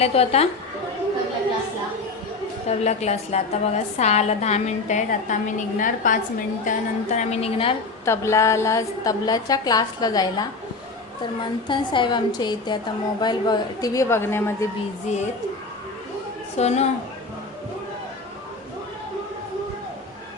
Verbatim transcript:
तो आता तबला क्लासला. आता बघा सहाला दहा मिनटं आहेत. आता आम्ही निघणार पाच मिनटानंतर आम्ही निघणार तबलाला तबलाच्या क्लासला जायला. तर मंथन साहेब आमचे इथे आता मोबाईल बघ टी व्ही बघण्यामध्ये बिझी आहेत. सोनू